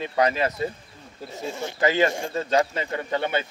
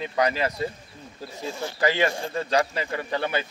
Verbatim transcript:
पाणी असेल तर शेतात काही असलं तर जात नाही, कारण त्याला माहिती